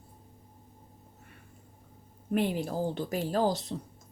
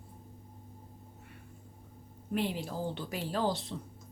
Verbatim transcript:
meyveli olduğu belli olsun.